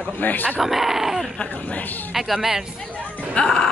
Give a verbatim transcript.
A comer. A comer. A comer. A comer. ¡Ah!